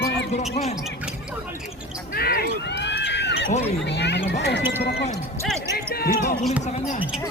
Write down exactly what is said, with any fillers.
Burakan. Hoy, nangangalabaw si Burakan. Rebound ulit sa kanya.